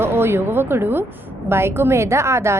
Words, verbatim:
ఓ యువకుడు బైకు మీద ఆ దారి